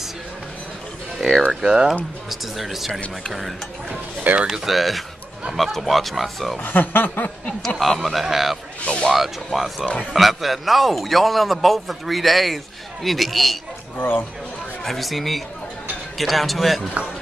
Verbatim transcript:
Erica. This dessert is turning my current. Erica said, I'm gonna have to watch myself. I'm gonna have to watch myself. And I said, no, you're only on the boat for three days. You need to eat. Girl, have you seen me get down to it?